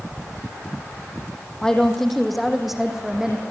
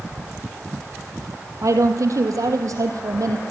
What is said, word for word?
I don't think he was out of his head for a minute.